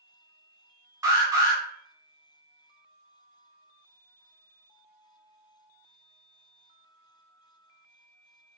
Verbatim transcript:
(no speech)